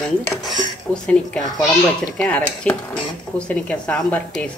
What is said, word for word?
வந்து பூசணிக்காய் குழம்பு வச்சுருக்கேன், அரைச்சி பூசணிக்காய் சாம்பார் டேஸ்ட்